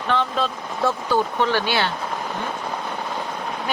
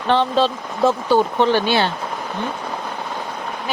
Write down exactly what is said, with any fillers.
นอมโดนดมตูดคนเหรอเนี่ย